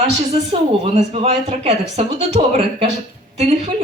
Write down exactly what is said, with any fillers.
Наші зе се у, вони збивають ракети, все буде добре. Каже, ти не хвилюйся.